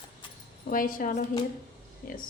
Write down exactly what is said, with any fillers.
Why shallow here? Yes.